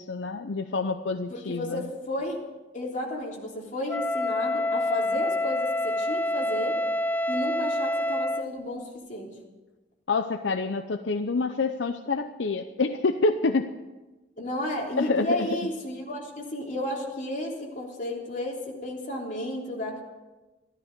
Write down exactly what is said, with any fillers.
Isso, né, de forma Porque você positiva. foi exatamente, você foi ensinado a fazer as coisas que você tinha que fazer e nunca achar que você estava sendo bom o suficiente. Nossa, Karina, eu tô tendo uma sessão de terapia. Não é? E, e é isso, e eu acho que assim, eu acho que esse conceito, esse pensamento da